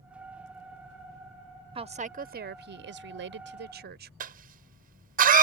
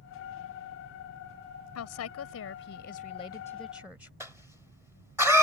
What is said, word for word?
How psychotherapy is related to the church.